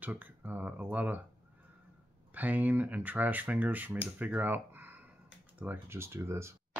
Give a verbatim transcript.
took uh, a lot of pain and trash fingers for me to figure out that I could just do this.